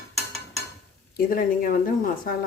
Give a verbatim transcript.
இதில் நீங்கள் வந்து மசாலா